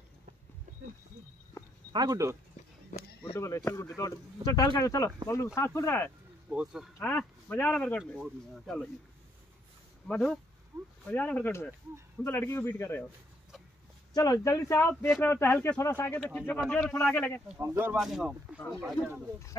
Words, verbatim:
हाँ गुड्डू गुड्डू बोले चल गुड्डू दौड़ चल टहल कर चलो बबलू सांस फूल रहा है बहुत सा हाँ मजा आ रहा है वर्कआउट में बहुत चलो मधु मजा आ रहा है वर्कआउट में तुम तो लड़की को बीट कर रहे हो चलो जल्दी से आओ देख रहे हो टहल के थोड़ा सा आगे तो कमजोर थोड़ा आगे लगे कमजोर बात नहीं